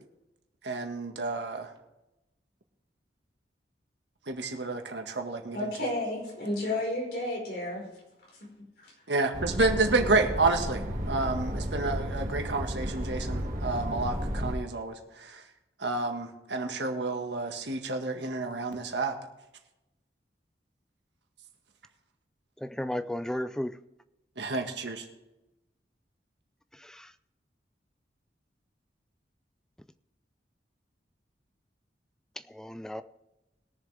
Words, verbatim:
and uh, maybe see what other kind of trouble I can get into. Okay, enjoy your day, dear. Yeah, it's been it's been great, honestly. Um, it's been a, a great conversation, Jason, uh, Malak, Connie, as always. Um, and I'm sure we'll uh, see each other in and around this app. Take care, Michael. Enjoy your food. Thanks. Cheers. Oh, no.